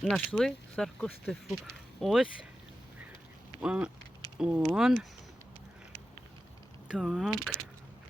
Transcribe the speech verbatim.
Нашли саркостифу. Ось. Он. Так.